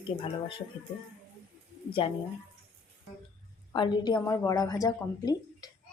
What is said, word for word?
কে ভালোবাসো খেতে জানিও। অলরেডি আমার বড়া ভাজা কমপ্লিট।